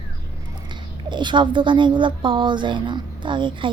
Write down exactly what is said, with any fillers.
এই সব দোকানে এগুলো পাওয়া যায় না, তো আগে খাই।